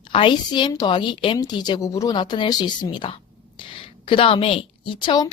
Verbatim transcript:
아이씨엠 더하기 엠디제곱으로 나타낼 수 있습니다. 그 다음에 이 차원